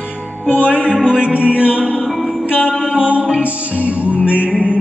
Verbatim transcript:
mỗi buổi kia các con siêu nề